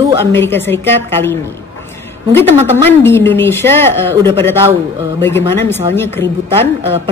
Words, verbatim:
Amerika Serikat kali ini. Mungkin teman-teman di Indonesia uh, udah pada tahu uh, bagaimana misalnya keributan uh,